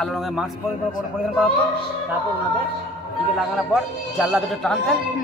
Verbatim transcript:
কালো রঙের মাস্ক পরিধান করা হতো। তারপর ওনাদের টিকিট লাগানোর পর জানলা দুটো টানতেন।